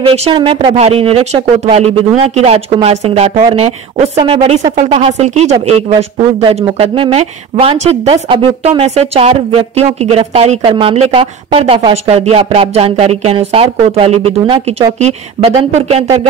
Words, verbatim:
सर्वेक्षण में प्रभारी निरीक्षक कोतवाली बिधुना की राजकुमार सिंह राठौर ने उस समय बड़ी सफलता हासिल की जब एक वर्ष पूर्व दर्ज मुकदमे में वांछित दस अभियुक्तों में से चार व्यक्तियों की गिरफ्तारी कर मामले का पर्दाफाश कर दिया। प्राप्त जानकारी के अनुसार कोतवाली बिधुना की चौकी बदनपुर के अंतर्गत